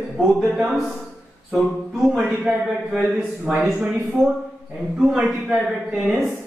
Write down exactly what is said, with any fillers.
both the terms. So two multiplied by twelve is minus twenty-four and two multiplied by ten is